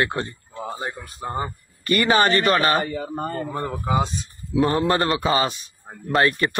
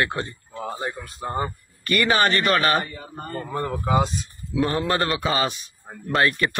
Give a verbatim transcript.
देखो जी वालेकुम सलाम की ना जी तुहाडा? मोहम्मद वकास। मोहम्मद वकास भाई कित्थों